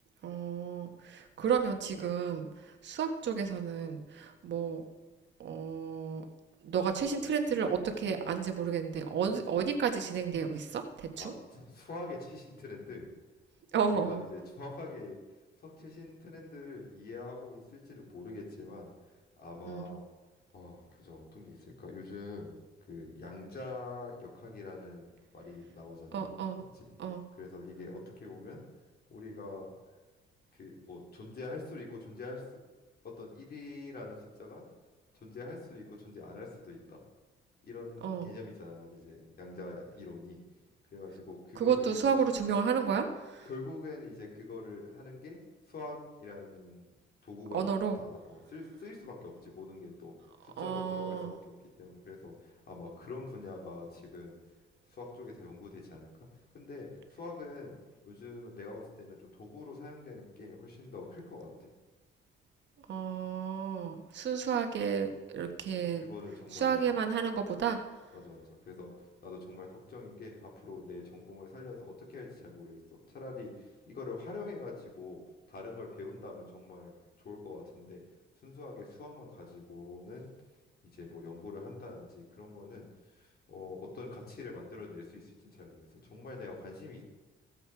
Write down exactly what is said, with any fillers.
어, 그러면 지금 수학 쪽에서는 뭐, 어, 너가 최신 트렌드를 어떻게 아는지 모르겠는데, 어, 어디까지 진행되어 있어? 대충? 아, 저 수학의 최신 트렌드. 제가 어, 이제 정확하게 수학 최신 트렌드를 이해하고 있을지는 모르겠지만 아마 음, 어, 그저 어떤 게 있을까? 요즘 그 양자역학이라는 말이 어, 나오잖아. 어, 맞지? 어, 그래서 이게 어떻게 보면 우리가 그 뭐 존재할 수도 있고 존재할 수 어떤 일이라는 숫자가 존재할 수도 있고 존재 안 할 수도 있다. 이런 어. 개념이잖아. 이제 양자 이론이. 그래가지고 그것도 그거를 수학으로 증명을 하는 거야? 결국엔 이제 그거를 하는 게 수학이라는 도구가 언어로? 다 쓸, 쓰일 수밖에 없지. 모든 게 또 숫자가 들어갈 수밖에 어, 없기 때문에. 그래서 아마 그런 분야가 지금 수학 쪽에서 연구되지 않을까? 근데 수학은 요즘 내가 봤을 때는 좀 도구로 사용되는 게 훨씬 더 클 것 같아. 어, 순수하게 이렇게 그거는 정말 수학에만 하는 것보다, 맞아 맞아. 그래서 나도 정말 걱정인 게 앞으로 내 전공을 살려서 어떻게 할지 잘 모르겠어. 차라리 이거를 활용해가지고 다른 걸 배운다면 정말 좋을 것 같은데 순수하게 수학만 가지고는 이제 뭐 연구를 한다든지 그런 거는 어, 어떤 가치를 만들어낼 수 있을지 잘 모르겠어. 정말 내가 관심이